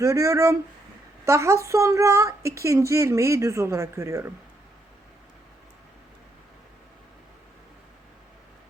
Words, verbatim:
örüyorum. Daha sonra ikinci ilmeği düz olarak örüyorum.